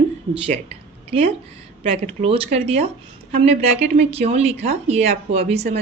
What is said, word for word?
Z. Clear, bracket close कर दिया। हमने ब्रैकेट में क्यों लिखा ये आपको अभी समझ